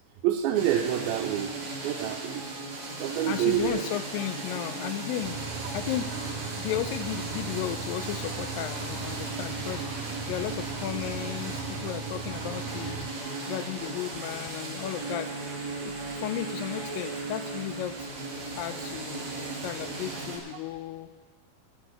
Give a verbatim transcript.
Who sang there's not that way? What happened? Somebody And she's the one told suffering it now. And again, I think they also did, did well to also support her and understand because there are a lot of comments, people are talking about it, dragging the old man and all of that. For me, to some extent, that really helped her to understand and break through the whole